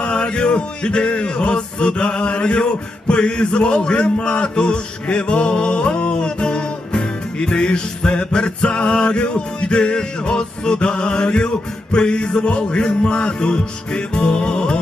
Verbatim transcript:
Йди, государю, пий з Волги матушки воду. Іди ж тепер, царю, йди ж, государю, пий з Волги матушки воду.